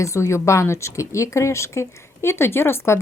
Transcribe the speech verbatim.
Реалізую баночки і кришки, і тоді розкладаю